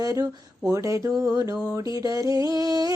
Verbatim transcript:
ಒಡೆದು ನೋಡಿದರೆ